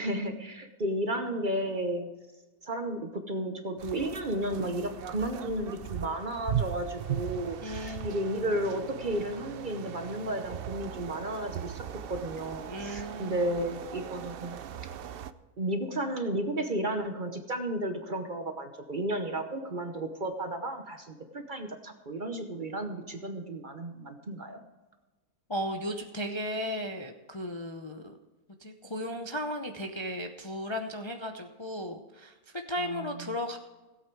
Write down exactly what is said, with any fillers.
이게 일하는 게 사람들이 보통 저도 일 년, 이 년 막 일하고 그만두는 게 좀 많아져 가지고 이게 음. 일을 어떻게 일을 하는 게 인제 맞는가에 대한 고민이 좀 많아지기 시작했거든요. 음. 근데 이거는 미국 사는 미국에서 일하는 그런 직장인들도 그런 경우가 많죠. 뭐 이 년 일하고 그만두고 부업하다가 다시 인제 풀타임 잡 찾고 이런 식으로 일하는 게 주변에 좀 많은 많던가요? 어, 요즘 되게 그 뭐지? 고용 상황이 되게 불안정해가지고 풀타임으로 아. 들어가